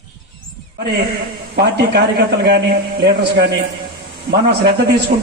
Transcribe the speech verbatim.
మరి పార్టీ కార్యకర్తలు కానీ లీడర్స్ కానీ మనం శ్రద్ధ తీసుకుంటే